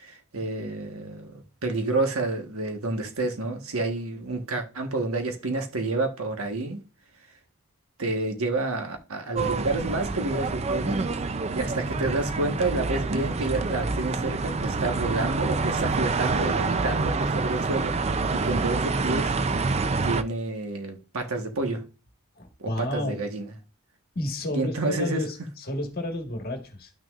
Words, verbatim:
eh, peligrosa de donde estés, ¿no? Si hay un campo donde haya espinas, te lleva por ahí, te lleva a, a- a los lugares más peligrosos, pues, ¿no? Y hasta que te das cuenta y la ves bien que ya la tienes, eh, está volando, está flotando, levitando sobre el suelo, y en vez de pies tiene patas de pollo o patas de Wow. gallina. Y Y solo es para entonces es, los, solo es para los borrachos.